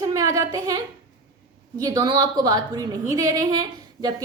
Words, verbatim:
में आ जाते हैं। ये दोनों आपको बात पूरी नहीं दे रहे हैं, जबकि